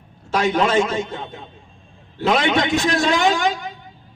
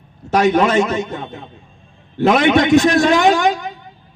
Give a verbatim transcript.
তাই লড়াই করতে হবে। লড়াইটা কিসের লড়াই?